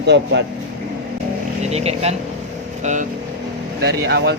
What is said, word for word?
Topat. Jadi kayak kan uh, dari awal